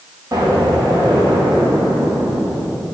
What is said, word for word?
(no speech)